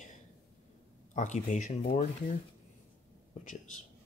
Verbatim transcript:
occupation board here, which is